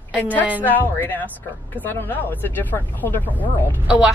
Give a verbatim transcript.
And, and then text Valerie and ask her, because I don't know. It's a different, whole different world. Oh, I